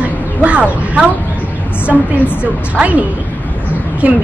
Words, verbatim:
Wow, how something so tiny can